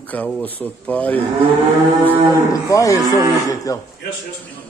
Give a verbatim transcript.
Kao ovo se odpaje. Odpaje se ovo uvijek, jel? Još, još.